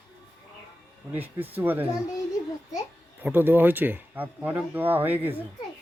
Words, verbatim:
Police কিচ্ছু বলেনি। Photo দেওয়া হয়েছে? আর ফটো দেওয়া হয়ে গেছে।